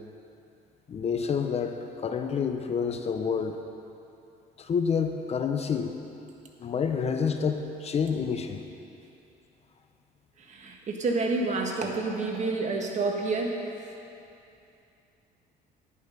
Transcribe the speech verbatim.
nations that currently influence the world through their currency might resist the change initially. It's a very vast topic. We will uh, stop here.